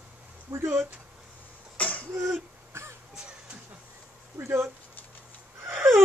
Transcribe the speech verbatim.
We got red. We got